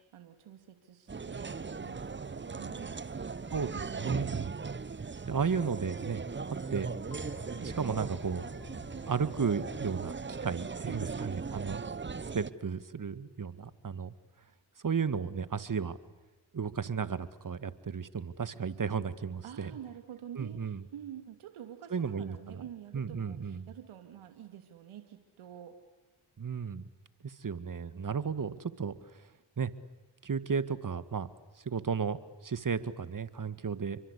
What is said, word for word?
あの調節して。そうですね。ああいうのでね、あって、しかもなんかこう歩くような機械っていうんですかね、あのステップするようなあのそういうのをね、足は動かしながらとかはやってる人も確かいたような気もして、ああ、なるほどね。うんうん、うん、ちょっと動かそういうのしながらね、もいいのかな。うん、やうんうんるともやるとまあいいでしょうね、きっと。うん。うん。ですよね。なるほど。ちょっとね、休憩とか、まあ仕事の姿勢とかね、環境で